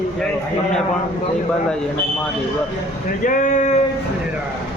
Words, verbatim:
તમને પણ જય બાલાજી અને મહાદેવ. જય શ્રી રામ.